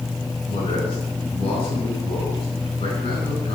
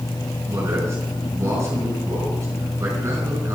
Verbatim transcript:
But as Blossom was closed, like that of